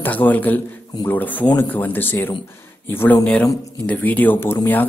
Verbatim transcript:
தகவல்கள் உங்களோட போனுக்கு வந்து சேரும். இவ்வளவு நேரம் இந்த வீடியோ பொறுமையாக